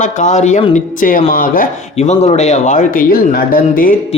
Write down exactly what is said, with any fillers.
காரியம் நிச்சயமாக இவங்களுடைய வாழ்க்கையில் நடந்தே